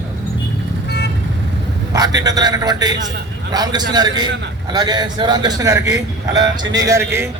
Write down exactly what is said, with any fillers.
party పెద్దలైనటువంటి Ramakrishna గారికి, అలాగే శివరామకృష్ణ గారికి, అలా చిన్ని గారికి,